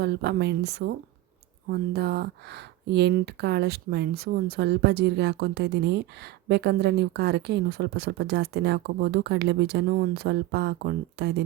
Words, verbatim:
ಸ್ವಲ್ಪ ಮೆಣಸು, ಒಂದು ಎಂಟು ಕಾಳಷ್ಟು ಮೆಣಸು, ಒಂದು ಸ್ವಲ್ಪ ಜೀರಿಗೆ ಹಾಕ್ಕೊತಾ ಇದ್ದೀನಿ. ಬೇಕಂದರೆ ನೀವು ಖಾರಕ್ಕೆ ಇನ್ನೂ ಸ್ವಲ್ಪ ಸ್ವಲ್ಪ ಜಾಸ್ತಿನೇ ಹಾಕ್ಕೋಬೋದು. ಕಡಲೆ ಬೀಜನೂ ಒಂದು ಸ್ವಲ್ಪ ಹಾಕ್ಕೊತಾ ಇದ್ದೀನಿ.